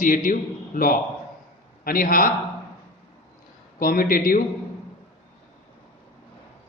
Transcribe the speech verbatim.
associative law आणि हा कॉम्युटेटिव्ह